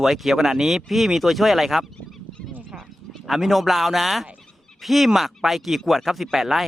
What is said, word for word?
สวยเขียวขนาดนี้พี่มีตัวช่วยอะไรครับนี่ค่ะอะมิโนบราวน์นะพี่หมักไปกี่ขวดครับสิบแปดไร่